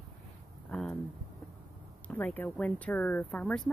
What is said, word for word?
um, like a winter farmer's